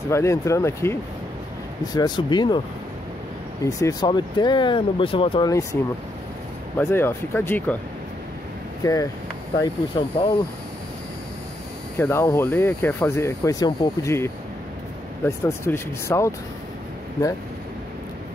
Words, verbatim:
Você vai entrando aqui e você vai subindo e você sobe até no observatório lá em cima. Mas aí, ó, fica a dica, ó. Quer tá aí por São Paulo, quer dar um rolê, quer fazer, conhecer um pouco de da Estância Turística de Salto, né?